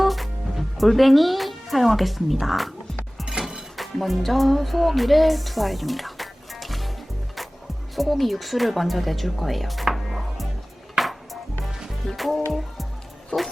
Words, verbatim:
골뱅이 사용하겠습니다. 먼저 소고기를 투하해줍니다. 소고기 육수를 먼저 내줄 거예요. 그리고